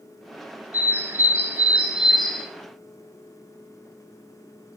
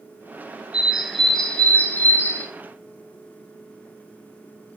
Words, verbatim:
(no speech)